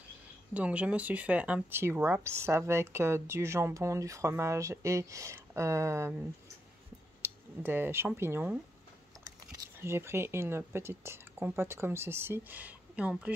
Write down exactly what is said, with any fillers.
Donc je me suis fait un petit wraps avec euh, du jambon, du fromage et euh, des champignons. J'ai pris une petite compote comme ceci et en plus